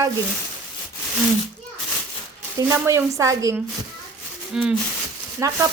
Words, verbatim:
Saging. Mm. Tingnan mo yung saging. Mm. Naka